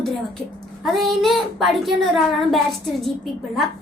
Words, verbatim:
മുദ്രാവാക്യം. അത് കഴിഞ്ഞ് പഠിക്കേണ്ട ഒരാളാണ് ബാരിസ്റ്റർ ജി പി പിള്ള.